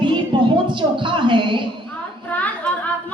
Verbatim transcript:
भी बहुत चोखा है।